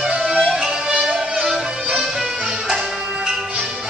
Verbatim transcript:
(no speech)